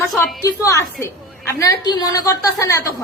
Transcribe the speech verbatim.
সবকিছু আছে। আপনারা কি মনে করতেছেন এতক্ষণ?